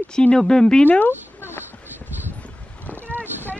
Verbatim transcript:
Chino Bambino?